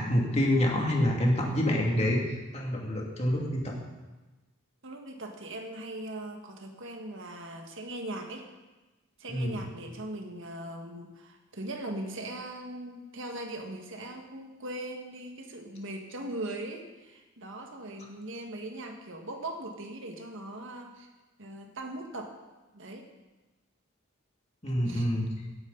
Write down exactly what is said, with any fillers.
Mục tiêu nhỏ hay là em tập với bạn để tăng động lực trong lúc đi tập? Trong lúc đi tập thì em hay ờ, có thói quen là sẽ nghe nhạc ấy, sẽ nghe nhạc để cho mình ờ, thứ nhất là mình sẽ theo giai điệu, mình sẽ quên đi cái sự mệt trong người ấy. Đó, xong rồi nghe mấy cái nhạc kiểu bốc bốc một tí để cho nó ờ, tăng mood tập đấy. Ừm, ừm.